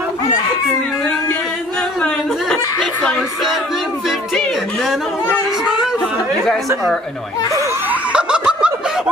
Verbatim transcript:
It's like seven fifteen and then I'm You guys are annoying.